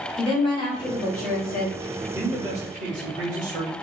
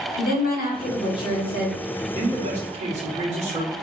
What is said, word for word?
And then ran after the butcher and said, "In the best case, he brings a servant